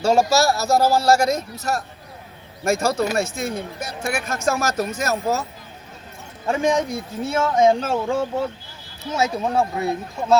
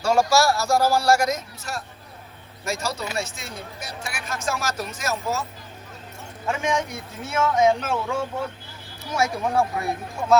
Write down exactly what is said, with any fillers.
Dolapa azarawan lagari misa nai thau tung nai sti him bet thake khak sang ma tung se ampo ar me ai bi tinio e no ro bo thu ai tung ma bri ma